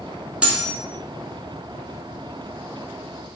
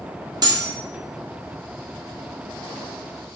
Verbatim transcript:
(no speech)